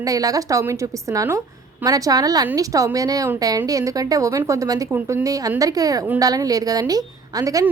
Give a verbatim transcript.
అంటే ఇలాగా స్టవ్ మీద చూపిస్తున్నాను. మన ఛానల్లో అన్ని స్టవ్ మీదనే ఉంటాయండి, ఎందుకంటే ఓవెన్ కొంతమందికి ఉంటుంది, అందరికీ ఉండాలని లేదు కదండి. అందుకని